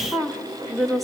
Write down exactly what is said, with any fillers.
Oh, little